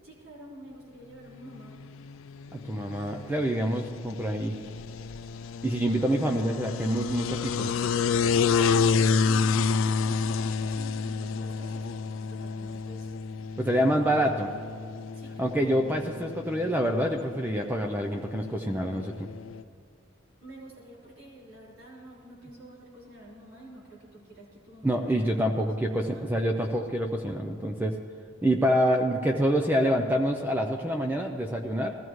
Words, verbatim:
Sí, claro, me gustaría llevar a mi mamá. A tu mamá, claro, digamos, como por ahí. Y si yo invito a mi familia, ¿será que es muy, muy poquito? Pues sería más barato. Sí. Aunque yo para esos tres, cuatro días, la verdad, yo preferiría pagarle a alguien para que nos cocinara, no sé tú. Me gustaría porque, la verdad, no, no pienso hacer cocinar a mi mamá y no creo que tú quieras que tú... No, y yo tampoco quiero cocinar, o sea, yo tampoco quiero cocinar, entonces... Y para que solo sea levantarnos a las ocho de la mañana, desayunar,